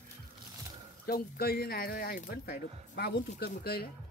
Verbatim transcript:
Trông cây thế này thôi anh vẫn phải được ba bốn chục cân một cây đấy.